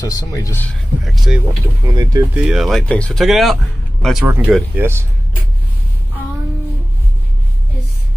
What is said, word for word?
So somebody just actually left it when they did the uh, light thing. So took it out. Lights working good. Yes?